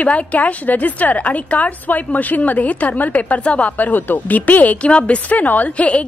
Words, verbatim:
शिवाय cash register आणि card swipe machine मध्ये थर्मल पेपरचा वापर होतो. बीपीए किंवा बिस्फेनॉल हे एक